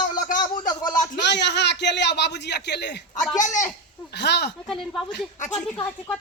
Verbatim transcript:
लगा बाबू दस गो लाठी ना यहाँ अकेले आओ बाबूजी अकेले अकेले हाँ बाबूजी कथी कहै छै